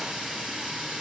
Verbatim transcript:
(no speech)